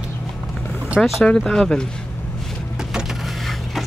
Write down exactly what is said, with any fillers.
Fresh out of the oven.